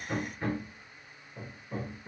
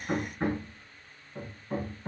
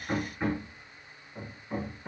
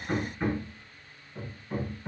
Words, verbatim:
(no speech)